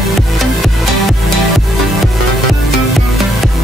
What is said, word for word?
(no speech)